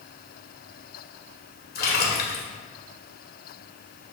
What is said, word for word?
(no speech)